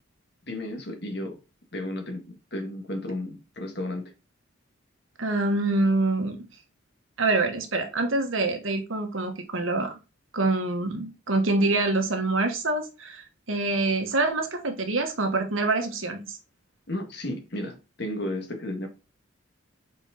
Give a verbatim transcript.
Dime eso y yo de una te, te encuentro un restaurante. Am, a ver, a ver, espera. Antes de, de ir con, como que con lo, con, con quien diría los almuerzos, eh, ¿sabes más cafeterías como para tener varias opciones? No, sí, mira, tengo esta cadena.